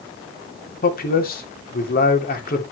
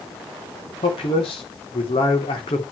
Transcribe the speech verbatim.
Populace with loud accl